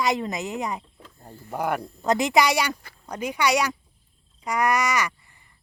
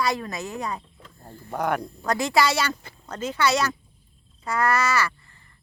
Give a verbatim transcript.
ตายอยู่ไหนยายยายอยู่บ้านสวัสดีจ้ายังสวัสดีค่ะยังค่ะ